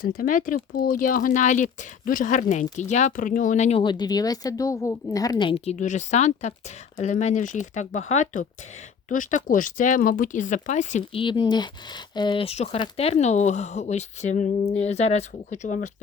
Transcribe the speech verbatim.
сантиметрів по діагоналі. Дуже гарненький. Я про нього, на нього дивилася довго. Гарненький дуже Санта, але в мене вже їх так багато. Тож також, це, мабуть, із запасів. І, що характерно, ось зараз хочу вам розповісти,